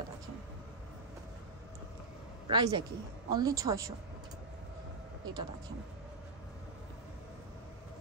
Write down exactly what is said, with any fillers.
দেখেন প্রাইস একই, অনলি ছয়শো। এটা দেখেন